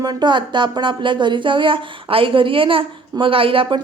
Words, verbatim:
म्हणतो आत्ता आपण आपल्या घरी जाऊया, आई घरी आहे ना, मग आईला आपण